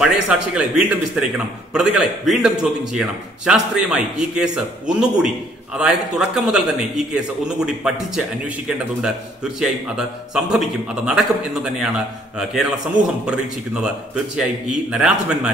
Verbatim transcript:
പഴയ സാക്ഷികളെ വീണ്ടും വിസ്തരിക്കണം, പ്രതികളെ വീണ്ടും ചോദ്യം ചെയ്യണം, ശാസ്ത്രീയമായി ഈ കേസ് ഒന്നുകൂടി, അതായത് തുടക്കം മുതൽ തന്നെ ഈ കേസ് ഒന്നുകൂടി പഠിച്ച് അന്വേഷിക്കേണ്ടതുണ്ട്. തീർച്ചയായും അത് സംഭവിക്കും, അത് നടക്കും എന്ന് തന്നെയാണ് കേരള സമൂഹം പ്രതീക്ഷിക്കുന്നത്. തീർച്ചയായും ഈ നരാധമന്മാർ